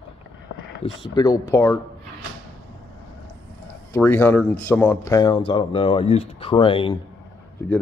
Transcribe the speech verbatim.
This is a big old part. three hundred and some odd pounds. I don't know. I used a crane.